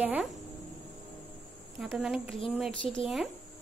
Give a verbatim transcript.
है। यहाँ पे मैंने ग्रीन मिर्ची दी है।